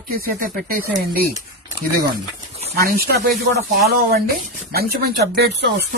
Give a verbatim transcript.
చేసి అయితే పెట్టేసేయండి. ఇదిగోండి, మన ఇన్స్టా పేజ్ కూడా ఫాలో అవ్వండి, మంచి మంచి అప్డేట్స్ వస్తూ